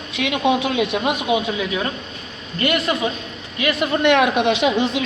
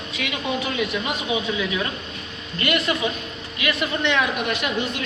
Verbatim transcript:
şeyini kontrol edeceğim. Nasıl kontrol ediyorum? G sıfır. G sıfır ne arkadaşlar? Hızlı bir